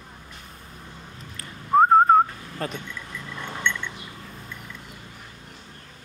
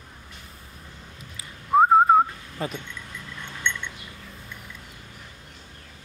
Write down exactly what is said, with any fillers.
Hadi.